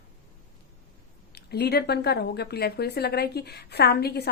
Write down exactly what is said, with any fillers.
लीडरपन का रहोगे अपनी लाइफ को। जैसे लग रहा है कि फैमिली के साथ